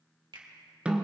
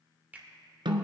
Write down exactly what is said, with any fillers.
(no speech)